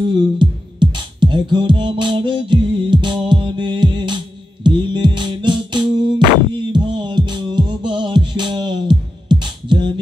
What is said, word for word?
এখন আমার জীবনে দিলে না তুমি ভালোবাসা।